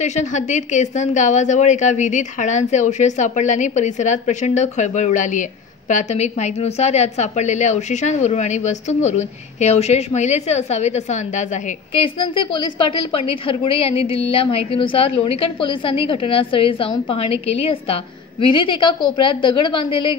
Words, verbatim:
Station हद्दीत केसनंद गावाजवळ एका विहिरीत हाडांचे अवशेष सापडल्याने परिसरात प्रचंड खळबळ उडाली आहे। प्राथमिक माहितीनुसार यात सापडलेल्या अवशेषांवरून आणि वस्तूंवरून हे अवशेष महिलेचे असावेत असा अंदाज आहे। केसनंदचे पोलीस पाटील पंडित हरगुडे यांनी दिलेल्या माहितीनुसार लोणीकंड पोलिसांनी घटनास्थळी जाऊन पाहणी केली असता विहिरीत एका कोपऱ्यात दगड बांधलेले